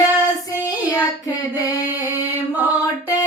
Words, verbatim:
ਅਸੀਂ ਅੱਖ ਦੇ ਮੋਟੇ